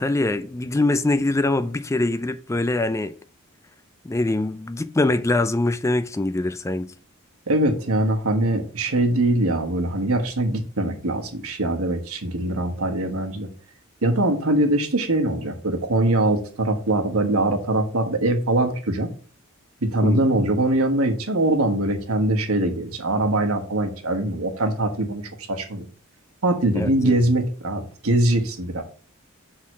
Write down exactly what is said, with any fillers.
İtalya gidilmesine gidilir ama bir kere gidilip böyle yani ne diyeyim gitmemek lazımmış demek için gidilir sanki. Evet yani hani şey değil ya böyle hani gerçekten gitmemek lazımmış ya demek için gidilir Antalya'ya bence de. Ya da Antalya'da işte şey ne olacak böyle Konyaaltı taraflarda, Lara taraflarda ev falan tutacağım. Bir Hı. tanıdığın olacak onun yanına gideceksin oradan böyle kendi şeyle geleceksin. Arabayla falan gideceksin. Yani bilmiyorum, otel tatili bana çok saçma geliyor. Tatil dediğin Evet. gezmektir abi. Gezeceksin biraz.